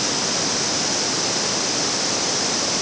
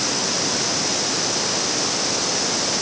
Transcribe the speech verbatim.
(no speech)